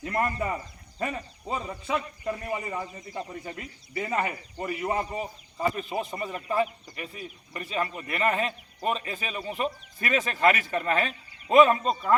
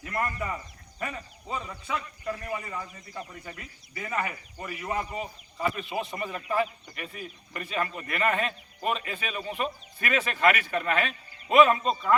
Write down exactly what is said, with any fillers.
ईमानदार है ना और रक्षक करने वाली राजनीति का परिचय भी देना है और युवा को काफ़ी सोच समझ रखता है तो ऐसी परिचय हमको देना है और ऐसे लोगों को सिरे से खारिज करना है और हमको